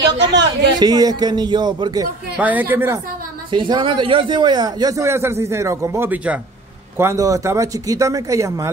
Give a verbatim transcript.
Yo como, sí, es que ni yo, porque, porque va, es que mira, sinceramente, yo sí voy a, yo sí voy a ser sincero con vos, bicha. Cuando estaba chiquita me caías mal.